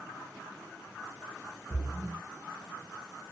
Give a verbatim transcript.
(no speech)